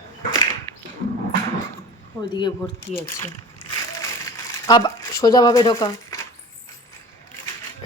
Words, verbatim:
ওদিকে ভর্তি আছে। আব সোজাভাবে ঢোকা।